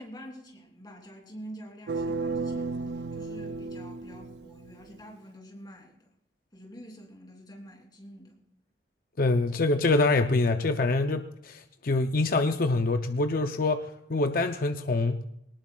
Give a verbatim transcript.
点半之前吧，叫今天叫量十点半之前，就是比较比较活跃，而且大部分都是买的，就是绿色的东西都是在买进的。嗯，这个这个当然也不一定，这个反正就就影响因素很多，只不过就是说，如果单纯从